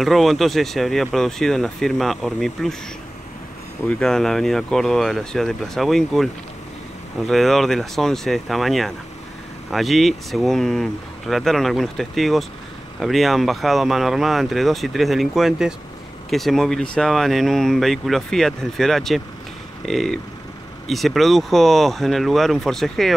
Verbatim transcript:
El robo entonces se habría producido en la firma Hormiplus, ubicada en la avenida Córdoba de la ciudad de Plaza Winkle, alrededor de las once de esta mañana. Allí, según relataron algunos testigos, habrían bajado a mano armada entre dos y tres delincuentes que se movilizaban en un vehículo Fiat, el Fiorace, eh, y se produjo en el lugar un forcejeo.